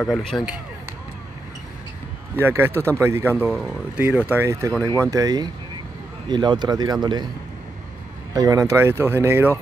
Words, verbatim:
Acá los yankees. Y acá estos están practicando tiro, está este con el guante ahí y la otra tirándole. Ahí van a entrar estos de negro.